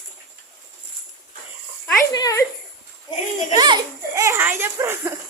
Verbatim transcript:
Hi friends. ఏ hi చెప్పు.